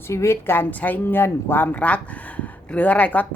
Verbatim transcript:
ชีวิตการใช้เงินความรักหรืออะไรก็